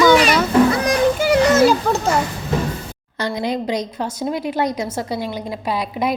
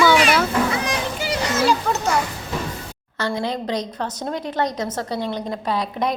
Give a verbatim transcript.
അങ്ങനെ ബ്രേക്ക്ഫാസ്റ്റിന് പറ്റിയിട്ടുള്ള ഐറ്റംസൊക്കെ ഞങ്ങളിങ്ങനെ പാക്ക്ഡ് ആയിട്ട്